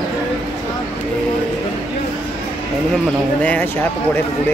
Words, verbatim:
उन्हें मनाते हैं शायद पकौड़े पकौड़े